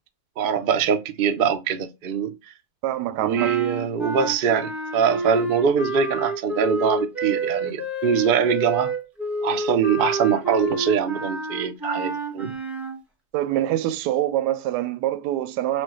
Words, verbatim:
واعرف بقى شباب كتير بقى وكده فاهمني. فاهمك عامة. و- وبس يعني ف- فالموضوع بالنسبه لي كان احسن من ايام الجامعه بكتير يعني. بالنسبه لي ايام الجامعه احسن احسن مرحله دراسيه عامه في في حياتي فاهم؟ طيب من حيث الصعوبة مثلا برضو الثانوية